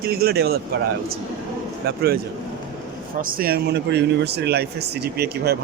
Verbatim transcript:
স্কিলগুলো develop করা উচিত বা প্রয়োজন। ফার্স্টে আমি মনে করি ইউনিভার্সিটি লাইফে সিজিপিএ কীভাবে